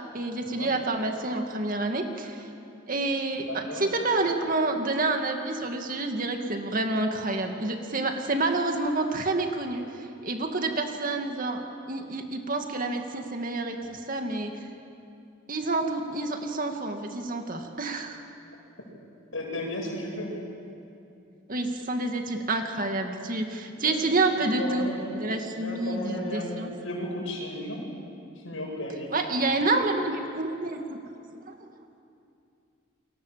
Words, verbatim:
et j'étudie la pharmacie en première année et heu, si je devais honnêtement donner un avis sur le sujet, je dirais que c'est vraiment incroyable. Le c'est ma c'est malheureusement très méconnu et beaucoup de personnes, genre, ils ils ils pensent que la médecine, c'est meilleur et tout ça, mais ils ont tout ils ont ils sont faux, en fait, ils ont tort. Et tu bien ce que tu fais? Oui, ce sont des études incroyables. Tu tu étudies un peu de tout, de la chimie, D'accord, du mais il y des a sciences. il y a beaucoup de chimie, non? Chimie Ouais, organique. il y a énormément de chimie, c'est c'est pas